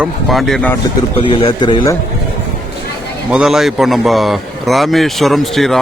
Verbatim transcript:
பாண்டிய நாட்டு திருப்பதிகள் யாத்திரையில் முதலாக இப்போ நம்ம ராமேஸ்வரம் ஸ்ரீ